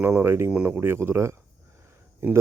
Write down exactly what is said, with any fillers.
நல்லா ரைடிங் பண்ணக்கூடிய குதிரை. இந்த